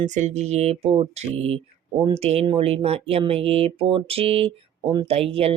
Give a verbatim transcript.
செல்வியே போற்றி. ஓம் தேன்மொழி எம்மையே போற்றி. ஓம் தையல்